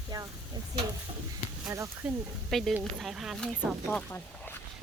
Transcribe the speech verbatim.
เดี๋ยวดูสิเดี๋ยวเราขึ้นไปดึงสายพานให้สปก่อน